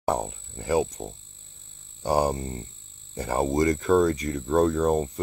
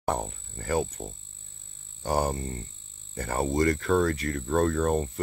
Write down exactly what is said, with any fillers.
and helpful. Um, and I would encourage you to grow your own food.